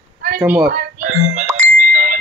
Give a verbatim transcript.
Kamu